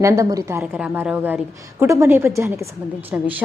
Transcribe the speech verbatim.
నందమూరి తారక రామారావు గారి కుటుంబ నేపథ్యానికి సంబంధించిన విషయాలు